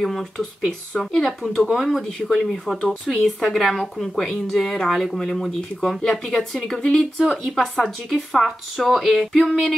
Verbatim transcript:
molto spesso, ed è appunto come modifico le mie foto su Instagram o comunque in generale come le modifico, le applicazioni che utilizzo, i passaggi che faccio e più o meno